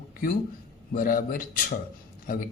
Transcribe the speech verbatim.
ક્યુ બરાબર છ. હવે